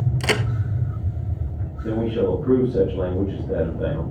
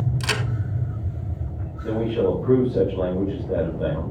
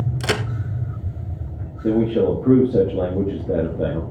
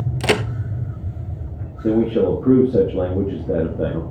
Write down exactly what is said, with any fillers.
Then we shall approve such language as that of bound.